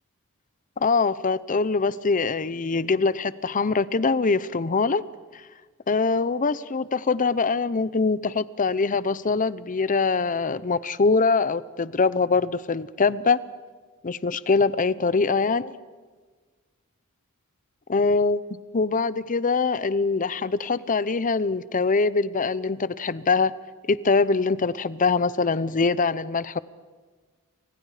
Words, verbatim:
اه، فتقول له بس ي- يجيب لك حتة حمرا كده ويفرمها لك. آه وبس، وتاخدها بقى، ممكن تحط عليها بصلة كبيرة مبشورة او تضربها برضو في الكبة، مش مشكلة بأي طريقة يعني. آه وبعد كده ال- بتحط عليها التوابل بقى اللي انت بتحبها. ايه التوابل اللي انت بتحبها مثلا زيادة عن الملح؟